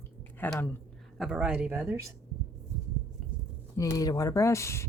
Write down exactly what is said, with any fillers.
had on a variety of others. You need a water brush,